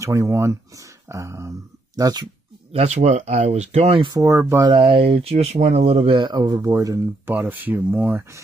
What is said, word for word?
twenty-one. Um, that's that's what I was going for, but I just went a little bit overboard and bought a few more.